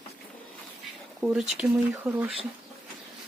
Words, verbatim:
Курочки мої хороші.